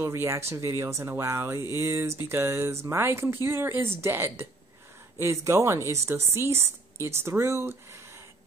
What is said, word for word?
reaction videos in a while is because my computer is dead. It's gone. It's deceased. It's through.